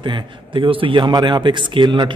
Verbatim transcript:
हैं। देखिए दोस्तों, ये हमारे यहाँ पे एक स्केल नट